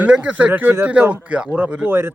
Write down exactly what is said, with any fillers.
അല്ലെങ്കിൽ സെക്യൂരിറ്റിനെ വെക്കുക.